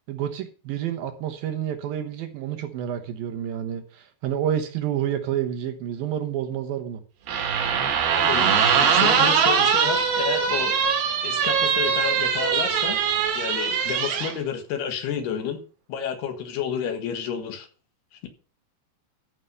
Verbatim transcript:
Gotik birin atmosferini yakalayabilecek mi? Onu çok merak ediyorum yani. Hani o eski ruhu yakalayabilecek miyiz? Umarım bozmazlar bunu. Şöyle, şöyle bir şey var. Eğer o eski atmosferi yakalarlarsa yani demosunda bir grafikleri aşırı iyiydi oyunun. Bayağı korkutucu olur yani gerici olur.